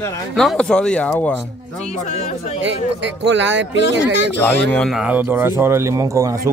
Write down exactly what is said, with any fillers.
No, eso de agua. Sí, eh, eh, colada de piña. Que hay limonado, todo eso de limón con azúcar.